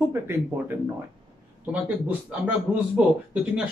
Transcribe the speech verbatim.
খুব একটা ইম্পর্টেন্ট নয়। তোমাকে আমরা বুঝবো যে তুমি